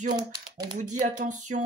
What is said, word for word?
On vous dit attention